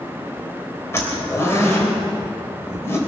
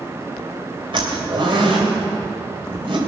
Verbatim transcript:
(no speech)